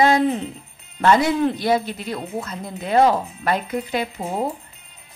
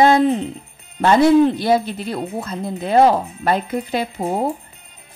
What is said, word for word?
일단 많은 이야기들이 오고 갔는데요. 마이클 크레포